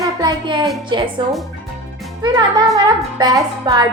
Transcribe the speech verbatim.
Apply किया है जैसो। फिर आता है हमारा बेस्ट पार्ट